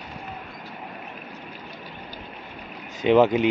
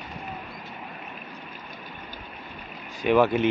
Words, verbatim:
सेवा के लिए